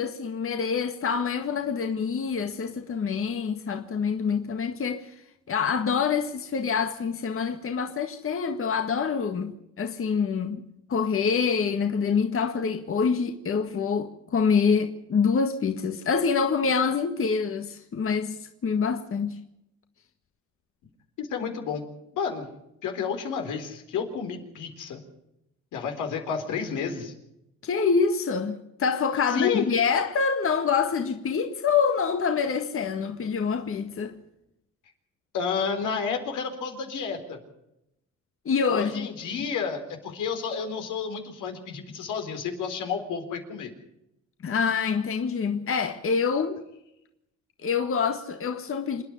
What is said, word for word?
assim, mereço, tal. Amanhã eu vou na academia, sexta também, sábado também, domingo também, porque eu adoro esses feriados, fim de semana, que tem bastante tempo. Eu adoro, assim, correr, ir na academia e tal. Eu falei, hoje eu vou comer duas pizzas. Assim, não comi elas inteiras, mas comi bastante. Isso é muito bom. Mano, pior que a última vez que eu comi pizza, já vai fazer quase três meses. Que isso? Tá focado na Sim, dieta? Não gosta de pizza ou não tá merecendo pedir uma pizza? ah, na época era por causa da dieta. E Hoje hoje? em dia é porque eu, só, eu não sou muito fã de pedir pizza sozinho. Eu sempre gosto de chamar o povo para ir comer. Ah, entendi. É, eu eu gosto, eu costumo pedir